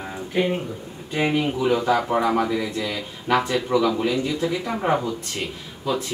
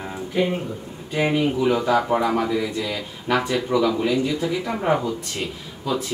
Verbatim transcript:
ট্রেনিংগুলো ট্রেনিংগুলো তারপর আমাদের এই যে নাচের প্রোগ্রামগুলো এনজিও থেকে তো আমরা হচ্ছে হচ্ছে